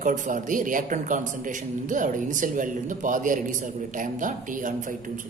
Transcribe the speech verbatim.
out for the reactant concentration in the initial value in the Bathiya reduce ஆகக்கூடிய time தான் T one fifty-two